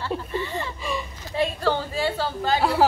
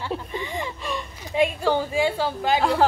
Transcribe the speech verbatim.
É que como vocês são pagos.